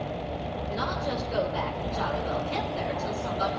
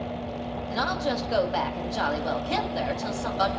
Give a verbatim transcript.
Not just go back, Charlie will get there till somebody